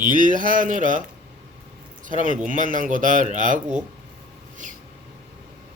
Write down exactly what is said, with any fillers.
일하느라 사람을 못 만난 거다 라고